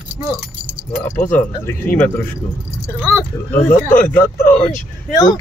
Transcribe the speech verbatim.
No a pozor, zrychlíme trošku. No zatoč, zatoč.